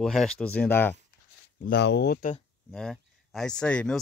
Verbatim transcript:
o restozinho da, da outra, né? É isso aí, meus